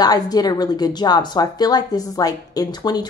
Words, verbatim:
guys did a really good job. So I feel like this is like in twenty